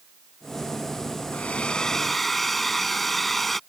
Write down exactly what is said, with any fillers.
(no speech)